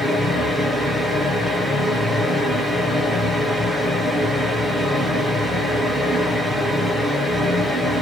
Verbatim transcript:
(no speech)